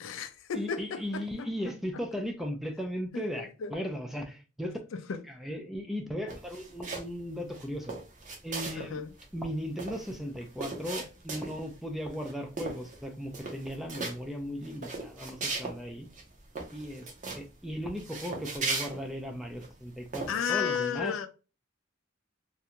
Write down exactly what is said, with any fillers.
Y, y, y- y estoy total y completamente de acuerdo. O sea, yo también acabé. Y, y te voy a contar un, un- un dato curioso. Eh, Ajá. Mi Nintendo sesenta y cuatro no podía guardar juegos. O sea, como que tenía la memoria muy limitada. No sé qué onda ahí. Y, este, y el único juego que podía guardar era Mario sesenta y cuatro. Todos los demás Ah,